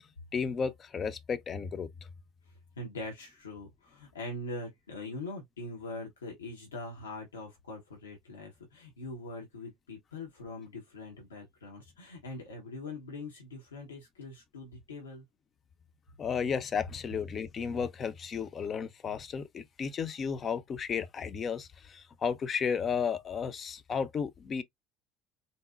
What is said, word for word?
teamwork, respect, and growth. That's true. And uh, uh, you know, teamwork is the heart of corporate life. You work with people from different backgrounds, and everyone brings different skills to the table. Uh, yes, absolutely. Teamwork helps you uh, learn faster. It teaches you how to share ideas, how to share, uh, uh, s- how to be